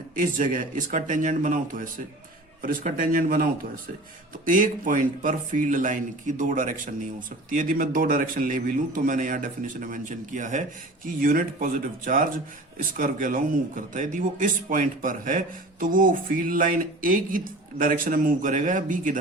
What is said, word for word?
इस जगह इसका टेंजेंट बनाओ तो ऐसे और इसका टेंजेंट बनाओ तो ऐसे, तो एक पॉइंट पर फील्ड लाइन की दो डायरेक्शन नहीं हो सकती। यदि मैं दो डायरेक्शन ले भी लूं तो मैंने यहाँ डेफिनेशन में मेंशन किया है कि यूनिट पॉजिटिव चार्ज इस कर्व के अलावा मूव करता है। यदि वो इस पॉइंट पर है तो वो फील्ड लाइन ए की डायरेक्शन में मूव करेगा या बी की